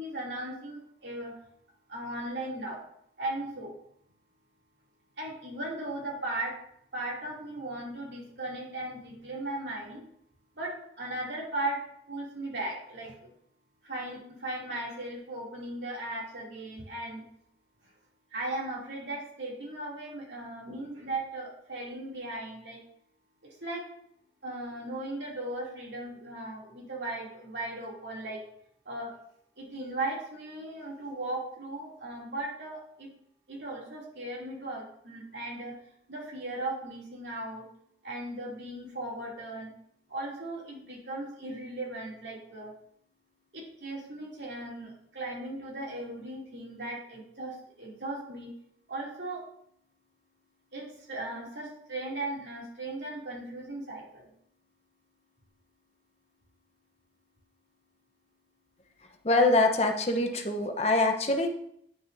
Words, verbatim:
is announcing uh, online now, and so and even though the part part of me want to disconnect and reclaim my mind, but another part pulls me back, like find find myself opening the apps again, and I am afraid that stepping away uh, means that uh, falling behind. Like it's like uh, knowing the door freedom uh, with a wide wide open. Like uh, it invites me to walk through, uh, but uh, it it also scares me to uh, mm, and uh, the fear of missing out and the being forgotten. Also, it becomes irrelevant. Like. Uh, it keeps me ch- um, climbing to the everything that exhaust exhaust me. Also, it's uh, such strange and uh, strange and confusing cycle. Well, that's actually true. I actually